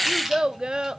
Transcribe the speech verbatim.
You go, girl.